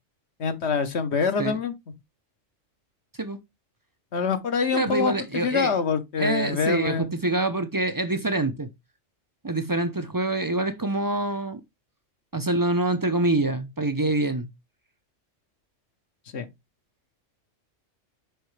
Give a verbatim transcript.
Entra la versión V R Sí, también, po. sí, pues. A lo mejor ahí es un Eh, pues poco más igual, eh, justificado, eh, porque eh, sí, es V R, justificado porque es diferente. Es diferente el juego, igual es como hacerlo de nuevo entre comillas, para que quede bien. sí.